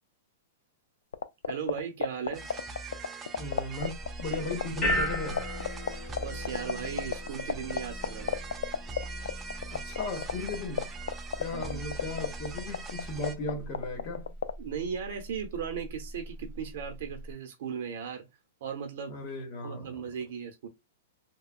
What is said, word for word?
Hello भाई, क्या हाल है? अ, मैं बढ़िया भाई। तुम सुनाओ कैसे हो? बस यार भाई, स्कूल के दिन में याद कर रहा था। अच्छा, स्कूल के दिन। क्या मतलब क्या स्पेसिफिक कुछ बात याद कर रहा है क्या? नहीं यार, ऐसे ही पुराने किस्से की कितनी शरारतें करते थे स्कूल में यार। और मतलब अरे मतलब मजे यार, की है स्कूल।